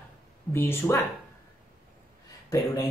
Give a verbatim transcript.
visual. Pero una